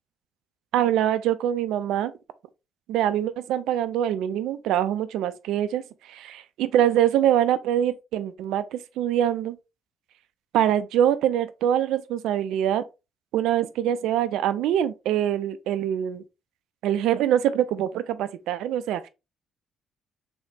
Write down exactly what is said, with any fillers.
Hablaba yo con mi mamá, de a mí me están pagando el mínimo, trabajo mucho más que ellas, y tras de eso me van a pedir que me mate estudiando para yo tener toda la responsabilidad una vez que ella se vaya. A mí el, el, el, el jefe no se preocupó por capacitarme, o sea,